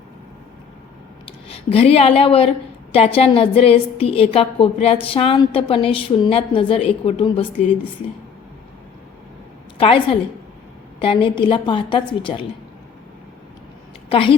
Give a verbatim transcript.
घरी आल्यावर त्याच्या नजरेस ती एका कोपऱ्यात शांतपणे शून्यात नजर एकवटून बसलेली दिसली. काय झाले? त्याने तिला पाहताच विचारले. काही